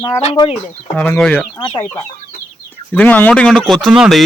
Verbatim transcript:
നാടൻ കോഴിയില്ലേ? നാടൻ കോഴിയാ, ആ ടൈപ്പാ. ഇത് അങ്ങോട്ടും ഇങ്ങോട്ടും കൊത്തുന്നോണ്ടേ